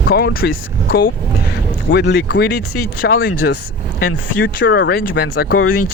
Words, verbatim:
countries cope with liquidity challenges and future arrangements according